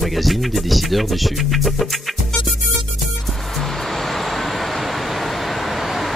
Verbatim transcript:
Magazine des décideurs du Sud.